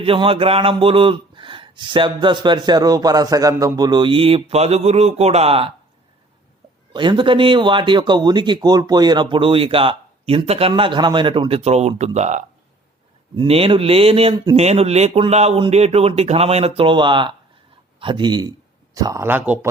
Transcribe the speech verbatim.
జిహ్వగ్రాణంబులు శబ్దస్పర్శ రూపరసగంధంబులు ఈ పదుగురు కూడా ఎందుకని వాటి యొక్క ఉనికి కోల్పోయినప్పుడు ఇక ఇంతకన్నా ఘనమైనటువంటి త్రోవ ఉంటుందా? నేను లేని నేను లేకుండా ఉండేటువంటి ఘనమైన త్రోవ అది చాలా గొప్ప.